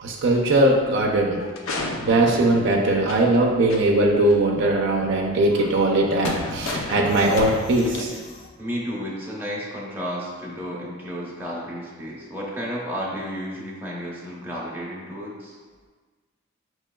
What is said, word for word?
A sculpture garden. That's even better. I love being able to wander around and take it all in at, at my own pace. Me too. It's a nice contrast to the enclosed gallery space. What kind of art do you usually find yourself gravitating towards?